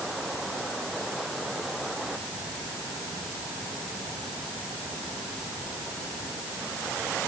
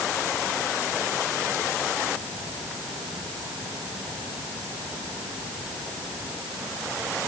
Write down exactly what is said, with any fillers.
(no speech)